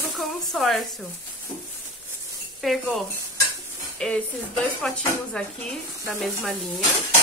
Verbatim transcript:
pro consórcio. Pegou esses dois potinhos aqui da mesma linha,